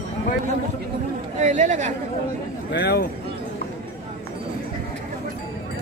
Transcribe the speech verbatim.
ले लगा